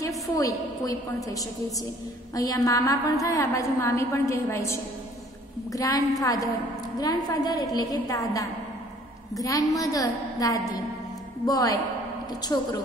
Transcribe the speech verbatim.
કે ફોઈ, કોઈ પણ થઈ શકે છે. અહીંયા મામા પણ થાય, આ બાજુ મામી પણ કહેવાય છે. ગ્રાન્ડફાધર, ગ્રાન્ડફાધર એટલે કે દાદા. ગ્રાન્ડમધર દાદી. બોય એટલે છોકરો.